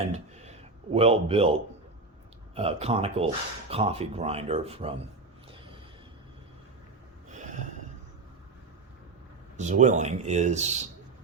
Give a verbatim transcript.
and well-built uh, conical coffee grinder from Zwilling is